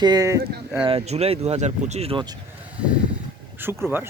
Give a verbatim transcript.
জুলাই দু হাজার পঁচিশ রোজ শুক্রবার